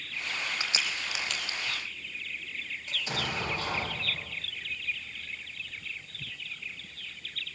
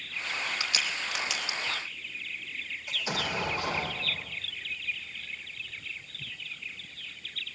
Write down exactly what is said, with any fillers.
(no speech)